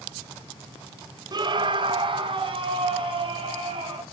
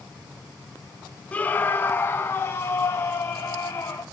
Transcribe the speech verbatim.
(no speech)